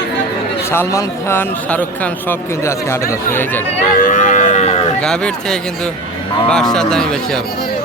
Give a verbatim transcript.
সালমান খান, শাহরুখ খান সব কিন্তু আজকে হাটে যাচ্ছে। এই যে গাভীর থেকে কিন্তু বাচ্চার দামই বেশি হবে।